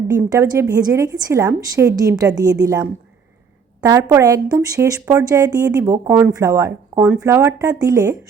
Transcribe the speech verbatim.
ডিমটা যে ভেজে রেখেছিলাম সেই ডিমটা দিয়ে দিলাম। তারপর একদম শেষ পর্যায়ে দিয়ে দিব কর্নফ্লাওয়ার। কর্নফ্লাওয়ারটা দিলে